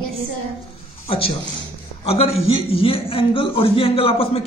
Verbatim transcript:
yes, sir. अच्छा, अगर ये ये एंगल और ये एंगल आपस में